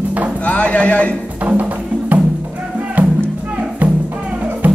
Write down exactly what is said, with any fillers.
Ay, ay, ay.